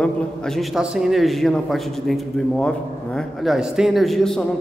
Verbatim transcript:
ampla. A gente está sem energia na parte de dentro do imóvel, né? Aliás, tem energia, só não